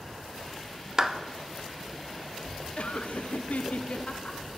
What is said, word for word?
(no speech)